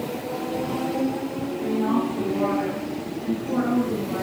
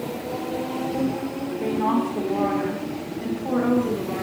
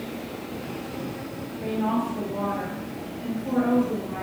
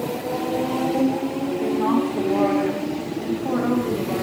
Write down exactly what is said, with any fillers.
Bring off the water and pour over the